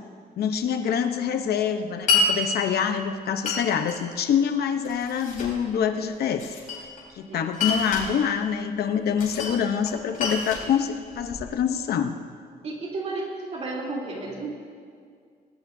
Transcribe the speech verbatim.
não tinha grandes reservas, né, para poder ensaiar, né, para ficar sossegada. Assim, tinha, mas era do, do F G T S, que estava acumulado lá, né? Então me deu uma segurança para eu poder pra, conseguir fazer essa transição. E, e teu marido trabalhava com o quê mesmo?